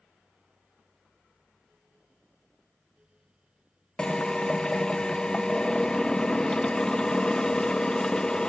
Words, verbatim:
(no speech)